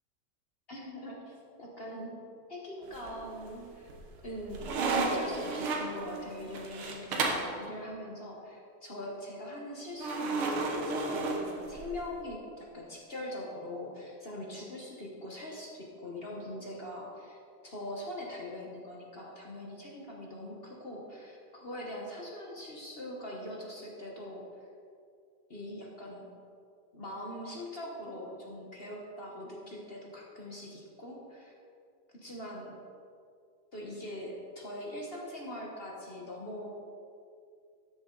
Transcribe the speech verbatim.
약간 책임감은 가질 수 있는 것 같아요. 왜냐면 제가 일을 하면서 저 제가 하는 실수로 사람의 생명이 약간 직결적으로 그 사람이 죽을 수도 있고 살 수도 있고 이런 문제가 저 손에 달려 있는 거니까 당연히 책임감이 너무 크고 그거에 대한 사소한 실수가 이어졌을 때도 이 약간 마음 심적으로 좀 괴롭다고 느낄 때도 가끔씩 있고 그치만 또 이게 저의 일상생활까지 넘어